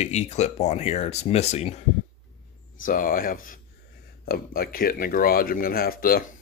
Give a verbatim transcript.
E-clip on here. It's missing. So I have a, a kit in the garage I'm going to have to